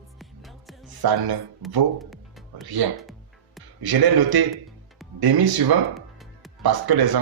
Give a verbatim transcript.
Ça ne vaut rien. Je l'ai noté demi suivant parce que les